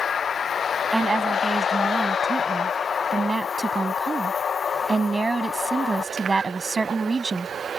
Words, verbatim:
And as I gazed more intently, the map took on color and narrowed its semblance to that of a certain region.